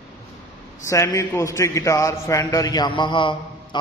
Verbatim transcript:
semi acoustic guitar fender Yamaha